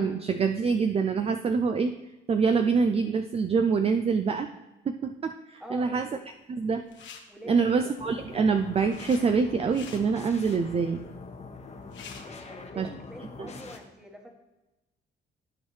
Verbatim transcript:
شجعتيني جدًا، أنا حاسة اللي هو إيه، طب يالّا بينا نجيب لبس الgym وننزل بقى. أنا آه، حاسة الإحساس ده. أنا ولازم بس باقول لِك أنا باعيد حساباتي أوي في إن أنا أنزل إزاي. أيوه فعشان فاهماكِ، كده بُصّي هو أنتِ لفتِ